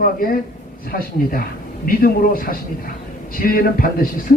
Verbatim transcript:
하게 사십니다. 믿음으로 사십니다. 진리는 반드시 승